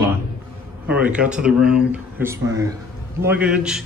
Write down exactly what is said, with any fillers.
All right, got to the room. Here's my luggage.